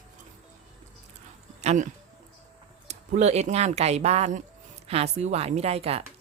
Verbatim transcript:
อันผู้เลอเอ็ดงานไก่บ้านหาซื้อหวายไม่ได้กะ